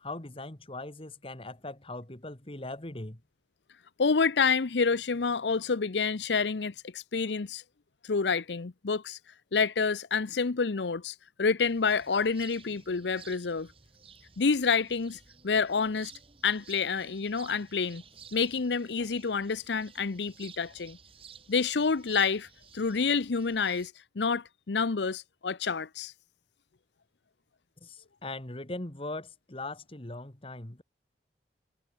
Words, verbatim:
how design choices can affect how people feel every day. Over time, Hiroshima also began sharing its experience through writing. Books, letters, and simple notes written by ordinary people were preserved. These writings were honest and play, uh, you know, and plain, making them easy to understand and deeply touching. They showed life through real human eyes, not numbers or charts. And written words last a long time.